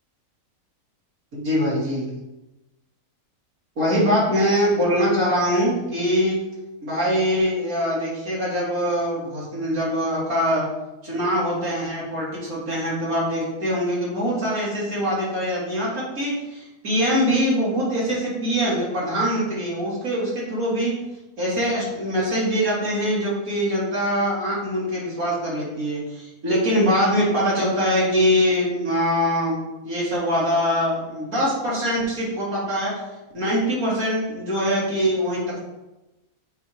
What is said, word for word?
जी भाई जी। वही बात मैं बोलना चाह रहा हूँ कि भाई अ, देखिएगा, जब घोषणा जब आपका चुनाव होते हैं, पॉलिटिक्स होते हैं, तब आप देखते होंगे कि बहुत सारे ऐसे ऐसे वादे करे जाते हैं। यहाँ तक कि पीएम भी, बहुत ऐसे ऐसे पीएम जो प्रधानमंत्री है, उसके उसके थ्रू भी ऐसे मैसेज दिए जाते हैं जो कि जनता आंख मूंद के विश्वास कर लेती है। लेकिन बाद में पता चलता है कि अ, ये सब वादा दस परसेंट सिर्फ हो पाता है। नाइन्टी परसेंट जो है कि वहीं तक